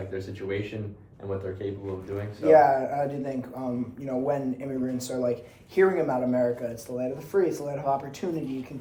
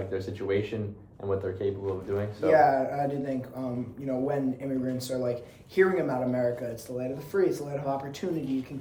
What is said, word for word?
their situation and what they're capable of doing. So. Yeah, I do think, um, you know, when immigrants are like hearing about America, it's the land of the free, it's the land of opportunity. You can